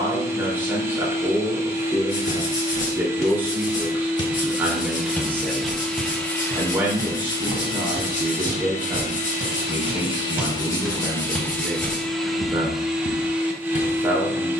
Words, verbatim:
I no sense at all of feeling her, yet your sweet looks animate and say. And when your sweet eyes really get home, methinks my wounded memory is there, burn, fell